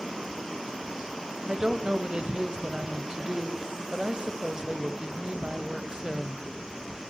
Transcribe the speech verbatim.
I don't know what it is that I am to do, but I suppose they will give me my work soon.